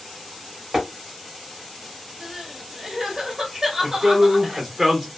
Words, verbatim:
The fellow has found